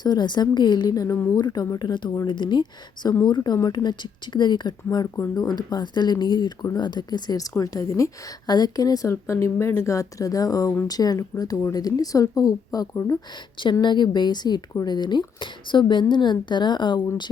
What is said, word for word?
So ರಸಮ್ಗೆ ಇಲ್ಲಿ ನಾನು ಮೂರು ಟೊಮೊಟೊನ ತೊಗೊಂಡಿದ್ದೀನಿ. ಸೊ ಮೂರು ಟೊಮೊಟೊನ ಚಿಕ್ಕ ಚಿಕ್ಕದಾಗಿ ಕಟ್ ಮಾಡಿಕೊಂಡು ಒಂದು ಪಾತ್ರೆಯಲ್ಲಿ ನೀರು ಇಟ್ಕೊಂಡು ಅದಕ್ಕೆ ಸೇರಿಸ್ಕೊಳ್ತಾ ಇದ್ದೀನಿ. ಅದಕ್ಕೇ ಸ್ವಲ್ಪ ನಿಂಬೆಹಣ್ಣು ಗಾತ್ರದ ಹುಣಸೆಹಣ್ಣು ಕೂಡ ತೊಗೊಂಡಿದ್ದೀನಿ. ಸ್ವಲ್ಪ ಉಪ್ಪು ಹಾಕ್ಕೊಂಡು ಚೆನ್ನಾಗಿ ಬೇಯಿಸಿ ಇಟ್ಕೊಂಡಿದ್ದೀನಿ. ಸೊ ಬೆಂದ ನಂತರ ಆ ಹುಣಸೆ